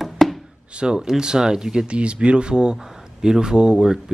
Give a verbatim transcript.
So inside you get these beautiful, beautiful work